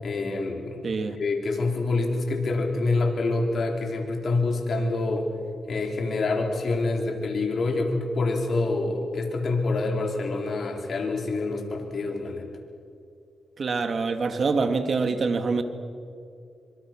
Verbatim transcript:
eh, Sí, que, que son futbolistas que te retienen la pelota, que siempre están buscando eh, generar opciones de peligro. Yo creo que por eso esta temporada el Barcelona se ha lucido en los partidos, la neta. claro, el Barcelona para mí tiene ahorita el mejor